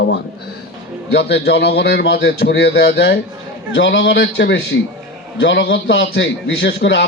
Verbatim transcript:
যাতে জনগণের মাঝে ছড়িয়ে দেওয়া যায়। জনগণের চেয়ে বেশি জনগণ তো আছেই, বিশেষ করে